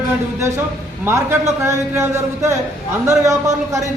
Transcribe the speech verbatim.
ఉద్దేశం మార్కెట్లో క్రయ విక్రయాలు జరిగితే అందరు వ్యాపారులు ఖరీదు